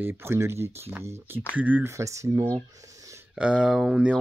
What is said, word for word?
les pruneliers qui, qui pullulent facilement. Euh, on est en